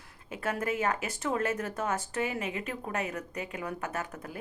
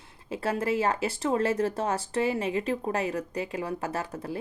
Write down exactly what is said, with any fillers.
ಯಾಕಂದರೆ ಯಾ ಎಷ್ಟು ಒಳ್ಳೇದಿರುತ್ತೋ ಅಷ್ಟೇ ನೆಗೆಟಿವ್ ಕೂಡ ಇರುತ್ತೆ ಕೆಲವೊಂದು ಪದಾರ್ಥದಲ್ಲಿ.